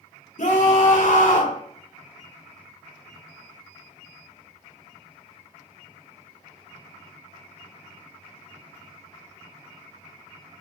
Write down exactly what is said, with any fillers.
(no speech)